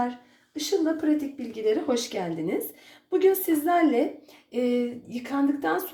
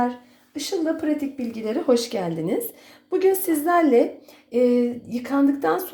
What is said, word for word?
Işıl ve pratik bilgileri hoş geldiniz. Bugün sizlerle e, yıkandıktan sonra